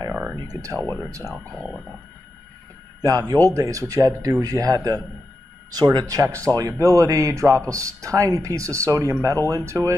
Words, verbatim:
and you can tell whether it's an alcohol or not. Now, in the old days, what you had to do is you had to sort of check solubility, drop a tiny piece of sodium metal into it,